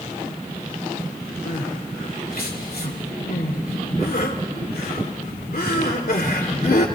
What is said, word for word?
(no speech)